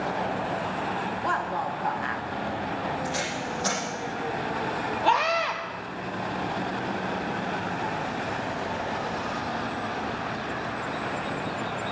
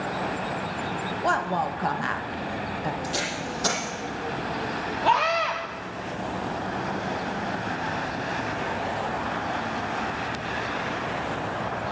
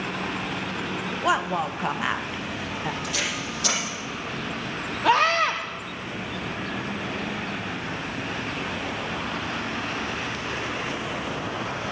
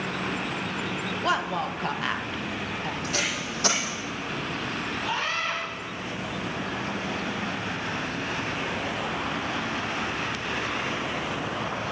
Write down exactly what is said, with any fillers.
What won't come out?